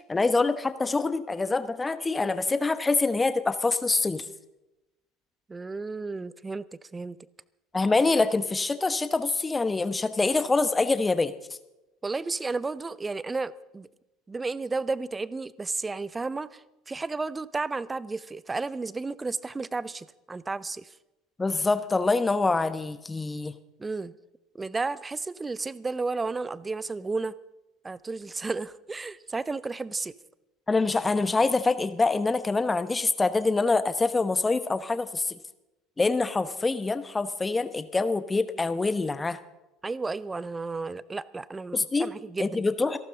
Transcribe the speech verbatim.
انا عايزه اقول لك حتى شغلي الاجازات بتاعتي انا بسيبها بحيث ان هي تبقى في فصل الصيف. امم فهمتك فهمتك. فاهماني؟ لكن في الشتاء، الشتاء بصي يعني مش هتلاقي لي خالص اي غيابات. والله بصي انا برضو يعني انا ب- بما ان ده وده بيتعبني، بس يعني فاهمه في حاجه برضو، تعب عن تعب يفرق، فانا بالنسبه لي ممكن استحمل تعب الشتاء عن تعب الصيف. بالظبط، الله ينور عليكي. امم ده بحس في الصيف ده اللي هو لو انا مقضيه مثلا جونه آه، طول السنه ساعتها ممكن احب الصيف. انا مش انا مش عايزه افاجئك بقى ان انا كمان ما عنديش استعداد ان انا اسافر مصايف او حاجه في الصيف، لان حرفيا حرفيا الجو بيبقى ولعه. ايوه ايوه انا لا لا انا متفقه بصي معاكي انت جدا. بتروحي